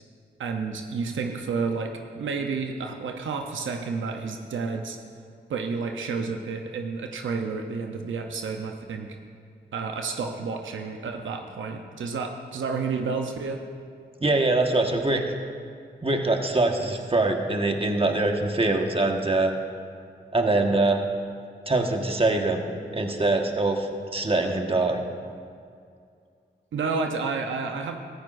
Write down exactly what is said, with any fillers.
and you think for like maybe uh, like half a second that he's dead, but he like shows up in, in a trailer at the end of the episode, and I think uh, I stopped watching at that point. Does that does that ring any bells for you? Yeah, yeah, that's right. So Rick, Rick like slices his throat in the in like the open field, and uh, and then uh, tells them to save him instead of just letting him die. No, I, I, I haven't